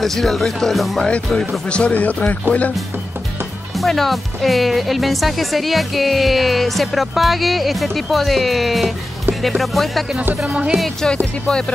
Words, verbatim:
decir al resto de los maestros y profesores de otras escuelas? Bueno, eh, el mensaje sería que se propague este tipo de, de propuestas que nosotros hemos hecho, este tipo de